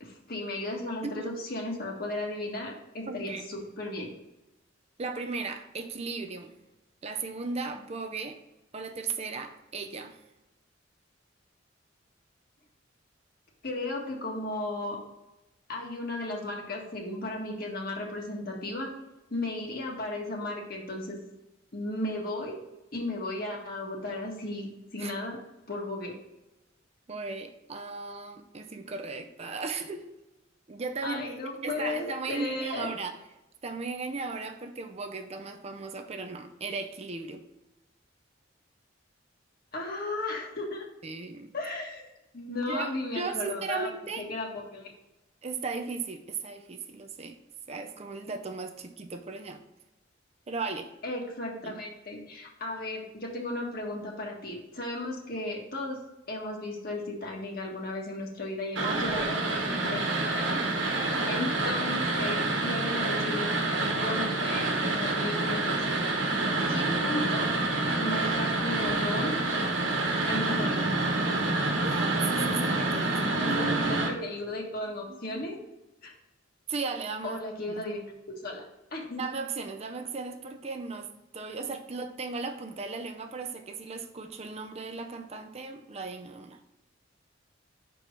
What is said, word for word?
Si me ayudas con las tres opciones para poder adivinar, estaría Ok. súper bien. La primera, equilibrio. La segunda, Vogue. O la tercera, ella. Creo que como hay una de las marcas, según para mí, que es la más representativa, me iría para esa marca. Entonces me voy y me voy a, a votar así, sin nada, por Vogue. Uy, ah, es incorrecta. Yo también, Ay, no está, está puede muy ser. engañadora. Está muy engañadora porque Vogue es la más famosa, pero no, era equilibrio. Ah, Sí. Yo, no, ni me yo acordaba. Pensé que sinceramente, era Vogue. está difícil, está difícil, lo sé. O sea, es como el dato más chiquito por allá. Pero vale. Exactamente. A ver, yo tengo una pregunta para ti. Sabemos que todos hemos visto el Titanic alguna vez en nuestra vida y hemos llorado bastante con el Titanic. Entonces, quiero decir, ¿por qué esa película es así icónica y está como rol en tu corazón? Ah, sí, sí, sí, sé cuál es. ¿Quieres que te ayude con opciones Sí, dale, o dame, la quieres adivinar tú sola? dame opciones, dame opciones porque no estoy, o sea, lo tengo en la punta de la lengua, pero sé que si lo escucho el nombre de la cantante, lo adivino de una.